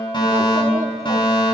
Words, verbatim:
(no speech)